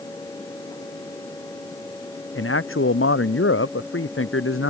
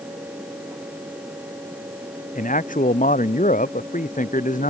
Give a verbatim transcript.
In actual modern Europe, a freethinker does not